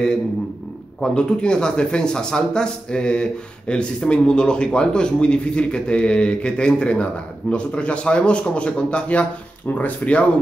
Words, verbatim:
Cuando tú tienes las defensas altas, eh, el sistema inmunológico alto, es muy difícil que te, que te entre nada. Nosotros ya sabemos cómo se contagia un resfriado,